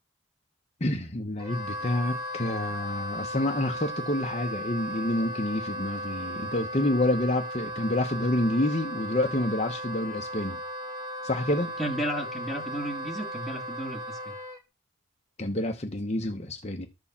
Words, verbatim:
اللعيب بتاعك آه، اصل انا انا اخترت كل حاجه، ايه اللي إيه اللي ممكن يجي في دماغي؟ انت قلت لي ولا بيلعب في، كان بيلعب في الدوري الانجليزي ودلوقتي ما بيلعبش في الدوري الاسباني، صح كده؟ كان بيلعب كان بيلعب في الدوري الانجليزي وكان بيلعب في الدوري الاسباني. كان بيلعب في الانجليزي والاسباني.